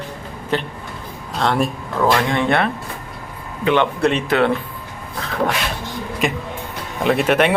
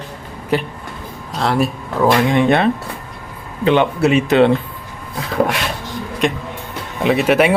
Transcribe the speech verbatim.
Okey. Ha ni ruangan yang gelap gelita ni. Okey. Kalau kita tengok